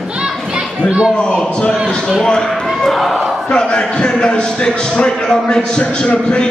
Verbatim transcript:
Hey, whoa, Turkish the white. Got that kendo stick straight to the midsection of Pete.